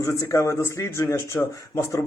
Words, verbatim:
Дуже цікаве дослідження, що мастурбація